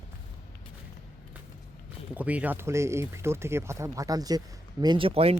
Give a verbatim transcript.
গভীর রাত হলে এই ভিতর থেকে ভাটাল যে মেন যে পয়েন্ট